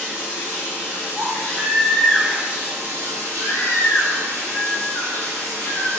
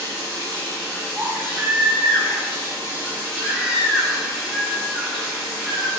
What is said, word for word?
(no speech)